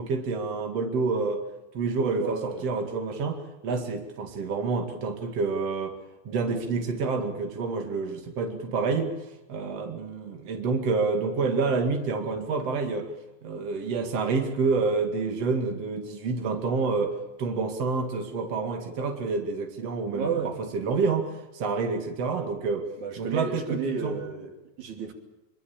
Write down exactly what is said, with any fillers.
t'es un bol d'eau euh, tous les jours et le faire sortir, tu vois, machin. Là, c'est enfin, c'est vraiment tout un truc euh, bien défini, et cetera. Donc, euh, tu vois, moi, je le, je sais pas du tout pareil. Euh, et donc, euh, donc, ouais, là, à la limite, et encore une fois, pareil, euh, euh, il y a, ça arrive que euh, des jeunes de dix-huit vingt ans euh, tombent enceintes, soient parents, et cetera. Tu vois, il y a des accidents ou même Ouais, ouais. parfois c'est de l'envie, hein, ça arrive, et cetera. Donc, euh, Bah, je donc là, connais, je peut-être que connais, tu te sens. euh, j'ai des